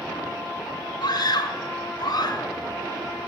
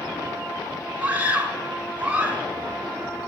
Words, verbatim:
(no speech)